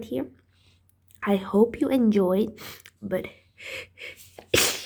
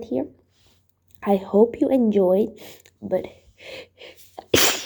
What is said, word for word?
here. I hope you enjoyed, but